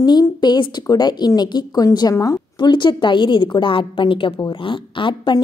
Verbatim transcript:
Neem paste கூட இன்னைக்கு கொஞ்சமாக புளிச்ச தயிர் இது கூட ஆட் பண்ணிக்க போகிறேன். ஆட் பண்ணி